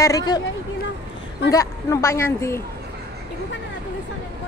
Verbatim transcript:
Riku enggak numpak nganti. Iku kan ada tulisan